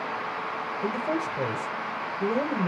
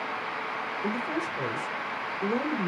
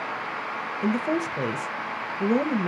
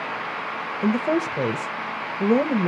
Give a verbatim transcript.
In the first place, the Roman